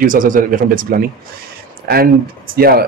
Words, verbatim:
use also as a weapon-based planning. And yeah,